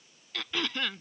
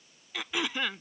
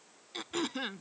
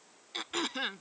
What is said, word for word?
(no speech)